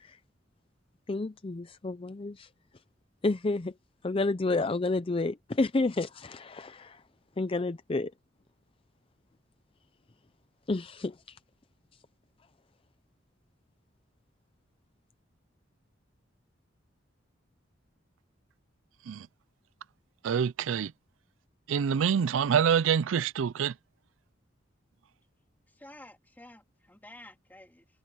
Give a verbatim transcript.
Thank you so much. I'm gonna do it. I'm gonna do it. I'm gonna do it. Okay. In the meantime, hello again, Crystal. Good. Stop, stop. I'm back. I